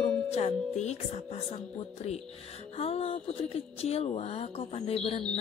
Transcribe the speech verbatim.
burung cantik sapa sang putri. Halo putri kecil, wah kau pandai berenang.